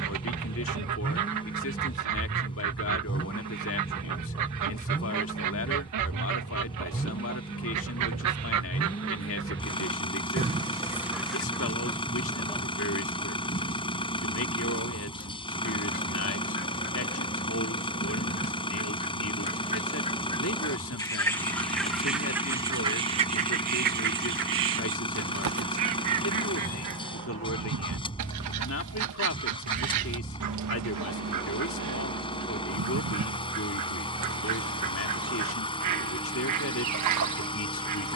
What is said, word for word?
or be conditioned for existence and action by God or one of his attributes, insofar as the latter are modified by some modification which is finite and has a conditioned existence. This fellow wished them for various purposes, to make arrowheads, spears, knives, hatchets, holes, ornaments, nails, needles, et cetera. Laborers sometimes, sitting at the employer, and for paid wages, prices, and markets, did no thing with the lordly hand. Monopoly profits in this case either must be very small or they will be very great. There is an application which their credit defeats reason.